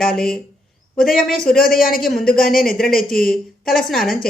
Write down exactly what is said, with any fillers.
పెట్టాలి. ఉదయమే సూర్యోదయానికి ముందుగానే నిద్రలేచి తలస్నానం